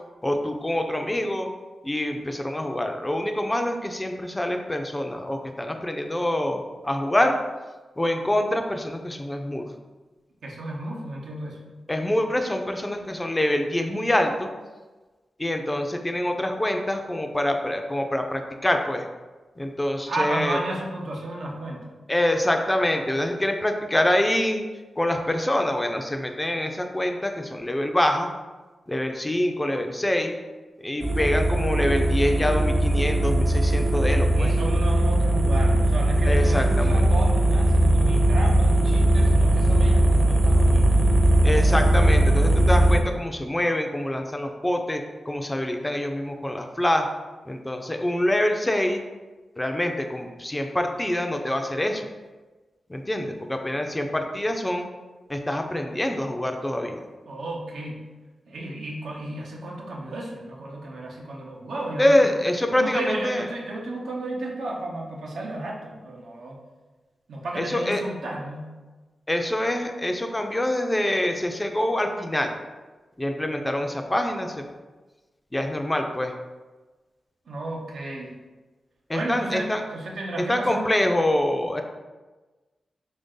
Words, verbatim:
o tú con otro amigo y empezaron a jugar. Lo único malo es que siempre salen personas o que están aprendiendo a jugar o en contra personas que son smurfs. ¿Eso es smurf? No entiendo eso. Smurfs son personas que son level diez muy alto y entonces tienen otras cuentas como para, como para practicar, pues. Entonces, ah, no, su puntuación en las cuentas. Exactamente. Entonces, si quieren practicar ahí con las personas, bueno, se meten en esas cuentas que son level baja, level cinco, level seis, y pegan como level diez ya dos mil quinientos, dos mil seiscientos de los, pues. Y son unos monstruos jugados, o sea, que exactamente. Exactamente, entonces tú te das cuenta cómo se mueven, cómo lanzan los potes, cómo se habilitan ellos mismos con las flash. Entonces, un level seis, realmente con cien partidas, no te va a hacer eso. ¿Me entiendes? Porque apenas cien partidas son, estás aprendiendo a jugar todavía. Ok. ¿Y, y, y hace cuánto cambió eso? Me acuerdo que no era así cuando lo jugaba. Eh, eso prácticamente... Yo, yo, yo, yo estoy buscando ahorita para pa, pa pasar el rato, pero no, no para que eso es, eso es, eso cambió desde C S G O al final. Ya implementaron esa página, se, ya es normal, pues. Ok. Es bueno, tan, entonces, es tan, entonces es tan complejo